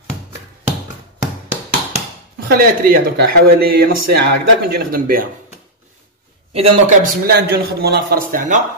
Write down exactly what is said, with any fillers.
نخليها تريح دركا حوالي نص ساعه هكذا كنجي نخدم بها. اذا دركا بسم الله نجيو نخدمو لافارس تاعنا.